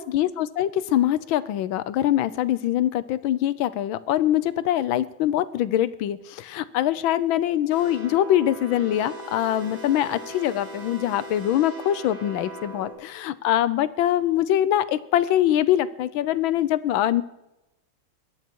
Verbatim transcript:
ये सोचते हैं कि समाज क्या कहेगा? अगर हम ऐसा डिसीज़न करते हैं तो ये क्या कहेगा? और मुझे पता है लाइफ़ में बहुत रिग्रेट भी है। अगर शायद मैंने जो जो भी डिसीज़न लिया अ, मतलब मैं अच्छी जगह पे हूँ जहाँ पे भी हूँ, मैं खुश हूँ अपनी लाइफ़ से बहुत। अ, बट मुझे ना एक पल के लिए ये भी लगता है कि अगर मैंने जब अ